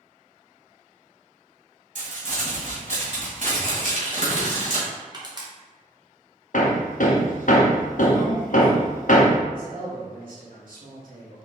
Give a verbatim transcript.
His elbow rested on a small table.